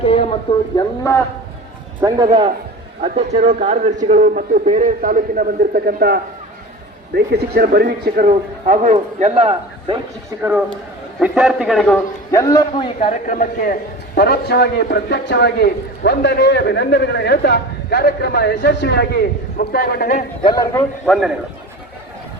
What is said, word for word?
ಮತ್ತು ಎಲ್ಲ ಸಂಘದ ಅಧ್ಯಕ್ಷರು, ಕಾರ್ಯದರ್ಶಿಗಳು ಮತ್ತು ಬೇರೆ ತಾಲೂಕಿನ ಬಂದಿರತಕ್ಕಂಥ ದೈಹಿಕ ಶಿಕ್ಷಣ ಪರಿವೀಕ್ಷಕರು ಹಾಗೂ ಎಲ್ಲ ದೈಹಿಕ ಶಿಕ್ಷಕರು, ವಿದ್ಯಾರ್ಥಿಗಳಿಗೂ ಎಲ್ಲಕ್ಕೂ ಈ ಕಾರ್ಯಕ್ರಮಕ್ಕೆ ಪರೋಕ್ಷವಾಗಿ ಪ್ರತ್ಯಕ್ಷವಾಗಿ ವಂದನೆ ಅಭಿನಂದನೆಗಳನ್ನು ಹೇಳ್ತಾ ಕಾರ್ಯಕ್ರಮ ಯಶಸ್ವಿಯಾಗಿ ಮುಕ್ತಾಯಗೊಂಡಿದೆ. ಎಲ್ಲರಿಗೂ ವಂದನೆಗಳು.